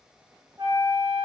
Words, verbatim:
(no speech)